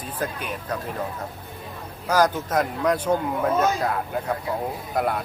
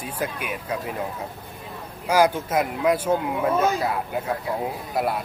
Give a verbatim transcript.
ศรีสะเกษครับพี่น้องครับพาทุกท่านมาชมบรรยากาศนะครับของตลาด